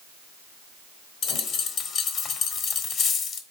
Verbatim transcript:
(no speech)